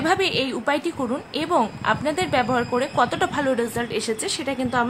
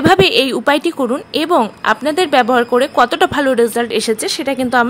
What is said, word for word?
এভাবে এই উপায়টি করুন এবং আপনাদের ব্যবহার করে কতটা ভালো রেজাল্ট এসেছে সেটা কিন্তু